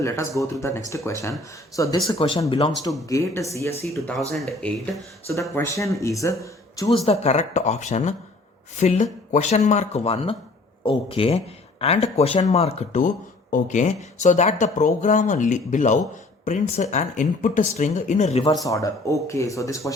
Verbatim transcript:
Let us go through the next question. So this question belongs to GATE C S E two thousand eight. So the question is, choose the correct option. Fill question mark one, okay, and question mark two, okay, so that the program below prints an input string in reverse order. Okay, so this question